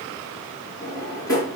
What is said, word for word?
(no speech)